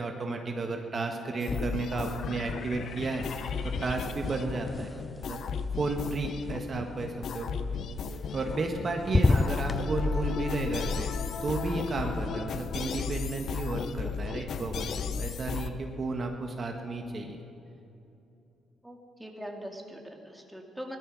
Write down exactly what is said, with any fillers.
Automatic अगर task create करने का आपने एक्टिवेट किया है तो टास्क भी बन जाता है फ़ोन फ्री, ऐसा आप कह सकते हो। और बेस्ट पार्ट ये है ना, अगर आप फ़ोन भूल भी गए घर पे तो भी ये काम करता है, मतलब इंडिपेंडेंटली वर्क करता है राइट गॉगल। ऐसा नहीं कि फ़ोन आपको साथ में ही चाहिए। Okay, understood understood. तो